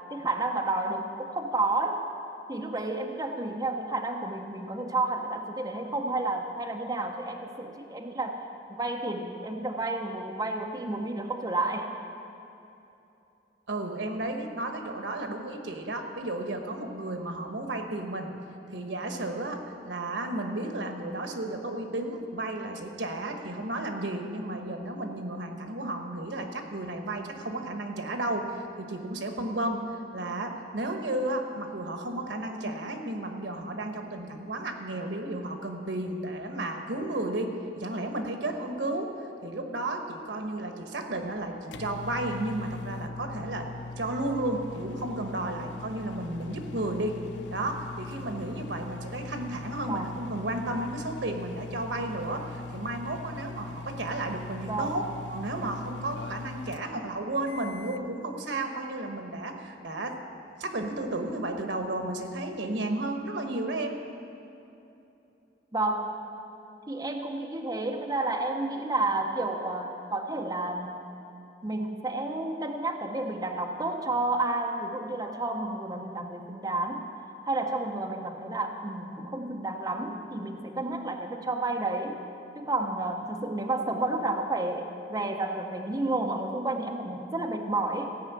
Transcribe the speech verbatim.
cái khả năng mà đòi được cũng không có ấy. Thì lúc đấy em nghĩ là tùy theo cái khả năng của mình mình có thể cho hẳn bạn số tiền đấy hay không, hay là hay là như nào. Chứ em thực sự chứ em nghĩ là vay tiền, em nghĩ là vay thì một vay một khi một min là không trở lại. Ừ, em đấy nói cái chỗ đó là đúng ý chị đó. Ví dụ giờ có một người mà họ muốn vay tiền mình, thì giả sử là mình biết là người đó xưa giờ có uy tín, vay là sẽ trả thì không nói làm gì. Nhưng mà giờ nếu mình nhìn vào hoàn cảnh của họ, mình nghĩ là chắc người này vay chắc không có khả năng trả đâu, thì chị cũng sẽ phân vân là nếu như mặc dù họ không có khả năng trả, nhưng mà bây giờ họ đang trong tình cảnh quá ngặt nghèo đi, ví dụ họ cần tiền để mà cứu người đi, chẳng lẽ mình thấy chết không cứu, thì lúc đó chị coi như là chị xác định là chị cho vay, nhưng mà thật ra là có thể là cho luôn luôn, cũng không cần đòi lại, coi như là mình, mình giúp người đi. Đó, thì khi mình nghĩ như vậy mình sẽ thấy thanh thản hơn, mình không cần quan tâm đến cái số tiền mình đã cho vay nữa. Thì mai mốt nếu mà họ có trả lại được mình thì tốt, nếu mà không có khả năng trả hoặc là quên mình luôn cũng không sao, coi như là mình đã đã xác định tư tưởng như vậy từ đầu rồi, mình sẽ thấy nhẹ nhàng hơn rất là nhiều đó em. Vâng, thì em cũng nghĩ như thế. Thực ra là em nghĩ là kiểu uh, có thể là mình sẽ cân nhắc cái việc mình đặt cọc tốt cho ai, ví dụ như là cho một người mà mình cảm thấy xứng đáng, hay là cho một người mà mình cảm thấy là ừ, cũng không xứng đáng lắm, thì mình sẽ cân nhắc lại cái việc cho vay đấy. Chứ còn uh, thật sự nếu mà sống vào lúc nào cũng phải về rằng phải nghi ngờ mọi người xung quanh thì em cảm thấy rất là mệt mỏi ấy.